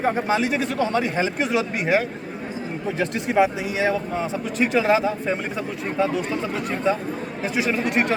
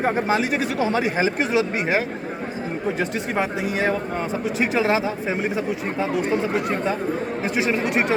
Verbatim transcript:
अगर मान लीजिए किसी को हमारी हेल्प की ज़रूरत भी है, कोई जस्टिस की बात नहीं है, सब कुछ ठीक चल रहा था, फैमिली में सब कुछ ठीक था, दोस्तों में सब कुछ ठीक था, इंस्टीट्यूशन में सब कुछ ठीक चल